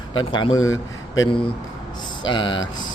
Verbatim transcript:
ด้านขวามือเป็น